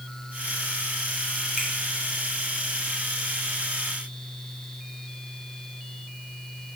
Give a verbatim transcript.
(no speech)